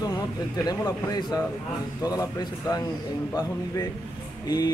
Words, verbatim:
Tenemos la presa, todas las presas están en bajo nivel y